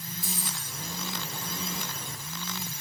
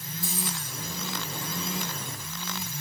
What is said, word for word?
(no speech)